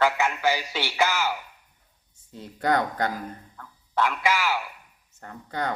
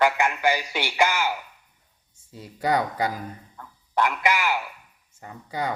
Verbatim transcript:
ประกันไปสี่เก้าสี่เก้ากันสามเก้าสามเก้า